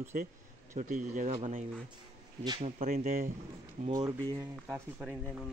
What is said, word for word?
से छोटी जगह बनाई हुई है जिसमें परिंदे, मोर भी है, काफ़ी परिंदे।